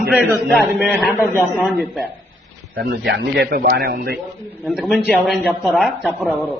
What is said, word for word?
Complaint వస్తే అది మేము హ్యాండ్ ఓవర్ చేస్తామని చెప్పా. సార్ నువ్వు అన్ని చెప్పే బాగానే ఉంది. ఇంతకు మించి ఎవరైనా చెప్తారా? చెప్పరు ఎవరు.